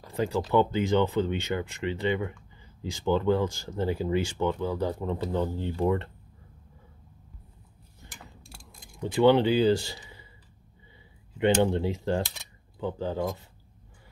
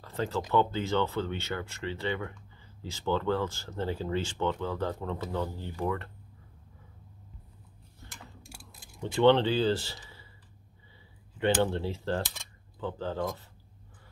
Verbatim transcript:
I think I'll pop these off with a wee sharp screwdriver, these spot welds, and then I can re-spot weld that when I'm putting on the new board. What you want to do is right underneath that, pop that off.